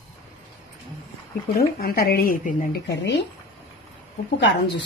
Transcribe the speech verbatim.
ఇప్పుడు అంతా రెడీ అయిపోయిందండి కర్రీ. ఉప్పు కారం చూసి